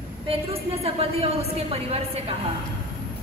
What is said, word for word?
पेत्रुस ने सपति और उसके परिवार से कहा,